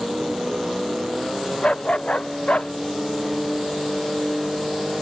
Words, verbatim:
(no speech)